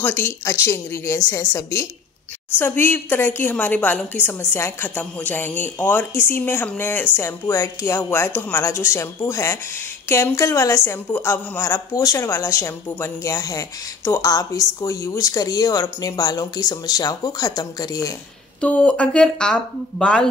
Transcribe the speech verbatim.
बहुत ही अच्छे इंग्रेडिएंट्स हैं सभी सभी तरह की हमारे बालों की समस्याएं ख़त्म हो जाएंगी। और इसी में हमने शैम्पू ऐड किया हुआ है, तो हमारा जो शैम्पू है केमिकल वाला शैम्पू अब हमारा पोषण वाला शैम्पू बन गया है। तो आप इसको यूज करिए और अपने बालों की समस्याओं को ख़त्म करिए। तो अगर आप बाल